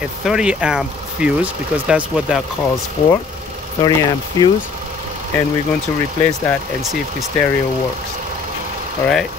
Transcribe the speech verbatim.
A thirty amp fuse, because that's what that calls for, thirty amp fuse, and we're going to replace that and see if the stereo works. All right.